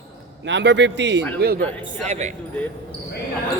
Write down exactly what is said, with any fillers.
Number fifteen, Wilbert, seven.